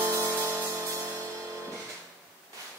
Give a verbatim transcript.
(no speech)